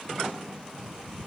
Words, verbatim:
(no speech)